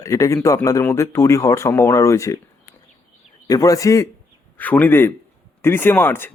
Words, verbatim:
এটা কিন্তু আপনাদের মধ্যে তৈরি হওয়ার সম্ভাবনা রয়েছে। এরপর আছি শনিদেব, তিরিশে মার্চ